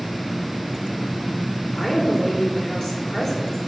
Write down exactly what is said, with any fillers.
I believe the House of Presidents